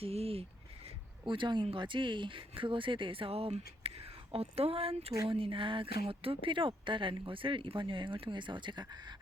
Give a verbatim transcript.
것이 우정인 거지, 그것에 대해서 어떠한 조언이나 그런 것도 필요 없다라는 것을 이번 여행을 통해서 제가